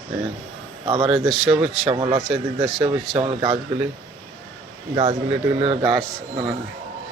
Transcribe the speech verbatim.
আবার এদের সবুজ শ্যামল আছে, এদিক দিয়ে সবুজ শ্যামল গাছগুলি গাছগুলি এটিগুলো গাছ মানে